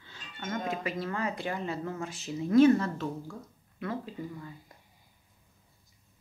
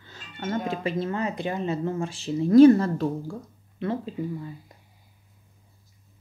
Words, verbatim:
Она да. приподнимает реально дно морщины. Ненадолго, но поднимает.